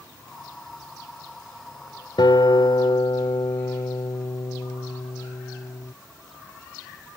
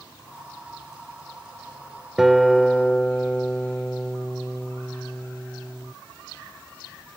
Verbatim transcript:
(no speech)